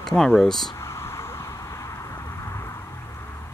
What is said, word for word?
Come on, Rose.